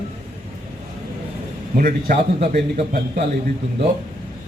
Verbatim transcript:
మొన్నటి శాసనసభ ఎన్నిక ఫలితాలు ఏదైతుందో